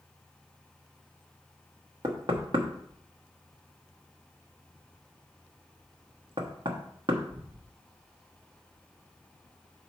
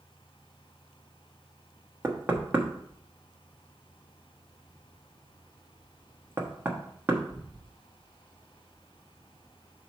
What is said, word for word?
(no speech)